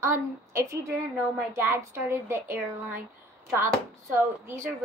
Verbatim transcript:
Um, if you didn't know, my dad started the airline job, so these are